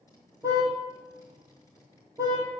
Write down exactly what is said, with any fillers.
(no speech)